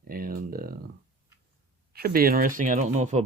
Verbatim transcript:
And uh, should be interesting. I don't know if I'll